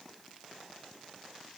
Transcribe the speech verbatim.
(no speech)